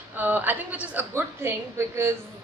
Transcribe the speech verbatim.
Uh, I think which is a good thing because